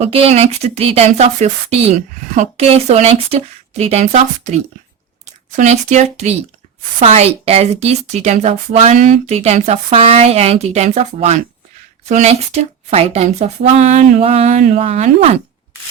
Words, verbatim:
Okay, next three times of fifteen. Okay, so next three times of three. So next here three, five, as it is three times of one, three times of five, and three times of one. So next five times of one, one, one, one.